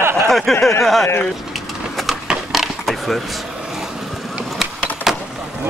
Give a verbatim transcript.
He flips.